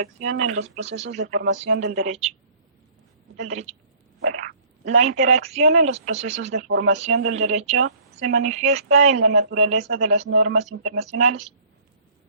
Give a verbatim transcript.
interacción en los procesos de formación del derecho. Del derecho. Bueno, la interacción en los procesos de formación del derecho se manifiesta en la naturaleza de las normas internacionales.